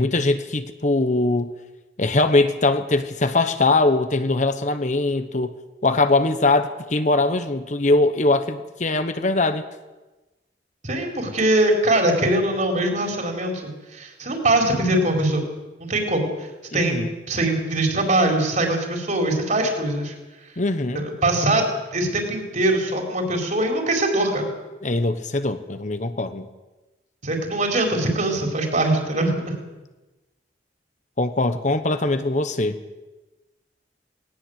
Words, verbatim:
Muita gente que, tipo, é, realmente tava, teve que se afastar, ou terminou o relacionamento, ou acabou a amizade de quem morava junto. E eu, eu acredito que é realmente verdade. Sim, porque, cara, querendo ou não, mesmo relacionamento, você não passa a vida com uma pessoa. Não tem como. Você tem, você tem vida de trabalho, você sai com outras pessoas, você faz coisas. Uhum. Passar esse tempo inteiro só com uma pessoa é enlouquecedor, cara. É enlouquecedor, eu também concordo. Você que não adianta, você cansa, faz parte, entendeu? Concordo completamente com você.